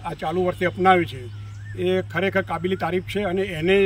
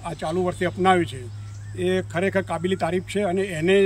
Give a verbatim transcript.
આ ચાલુ વર્ષે અપનાવ્યું છે એ ખરેખર કાબિલે તારીફ છે અને એને